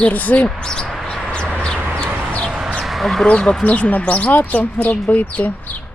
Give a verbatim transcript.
Держи. Обробок нужно багато робити.